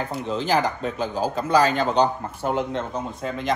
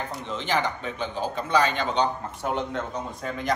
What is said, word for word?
phân rưỡi nha, đặc biệt là gỗ cẩm lai nha bà con. Mặt sau lưng đây bà con mình xem đây nha.